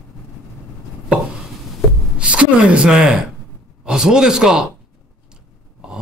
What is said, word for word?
あ、少ないですね。あ、そうですか。